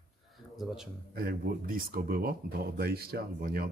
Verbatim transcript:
Zobaczymy. A jak było, blisko było do odejścia albo nie